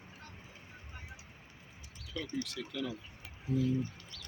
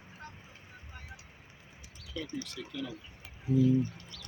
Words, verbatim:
Çok yüksekten alır. Hmm.